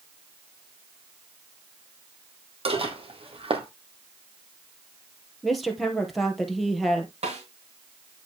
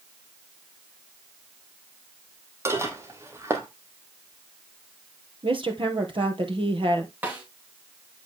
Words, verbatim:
Mister Pembroke thought that he had